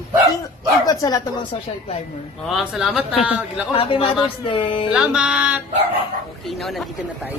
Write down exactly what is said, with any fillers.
Ikot sa lahat ng mga social climber. Oh, salamat na. Happy Mother's Day. Salamat. Okay, now nandito na tayo.